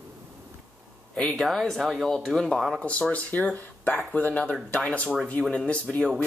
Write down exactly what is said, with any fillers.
Hey guys, how y'all doing? Bionicle Source here, back with another dinosaur review, and in this video we